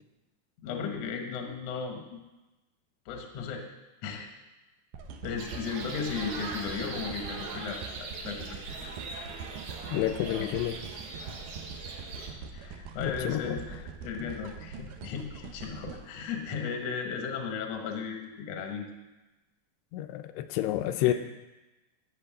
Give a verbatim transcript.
No, porque no, no, pues no sé. Es- siento que si, que si lo digo, como que capaz que la, la, la corrijo. La corregimos. A ver, ese, Chihuahua. entiendo. Chihuahua. Eh, eh, Esa es la manera más fácil de identificar a alguien. Eh, Chihuahua. Sí,